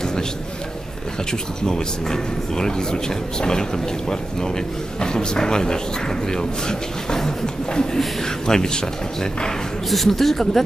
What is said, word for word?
Значит, хочу что-то новое снять. Вроде изучаю, посмотрел там какие-то парки новые. А потом забываю, да, что смотрел. Память шахматная. Слушай, ну ты же когда